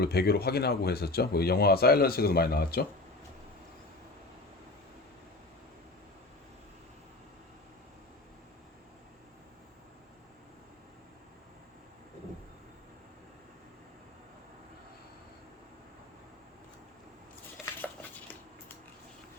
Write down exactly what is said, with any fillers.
배교로 확인하고 했었죠. 영화 사일런스에도 많이 나왔죠.